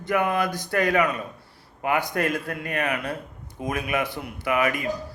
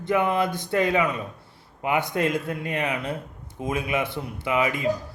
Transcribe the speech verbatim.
ജാതി സ്റ്റൈലാണല്ലോ. അപ്പോൾ ആ സ്റ്റൈലിൽ തന്നെയാണ് കൂളിംഗ് ഗ്ലാസും താടിയും